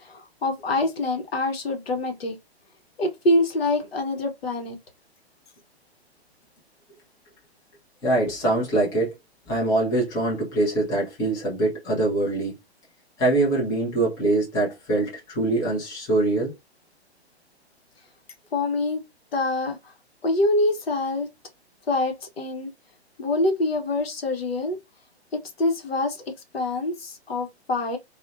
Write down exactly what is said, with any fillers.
of Iceland are so dramatic. It feels like another planet. Yeah, it sounds like it. I'm always drawn to places that feels a bit otherworldly. Have you ever been to a place that felt truly unsurreal? For me, the Uyuni salt flats in Bolivia were surreal. It's this vast expanse of white